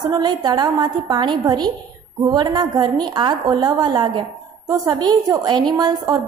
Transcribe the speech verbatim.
વાસણો લઈ તળાવમાંથી પાણી ભરી घुवड़ना घर की आग ओलावा लाग्या। तो सभी जो एनिमल्स और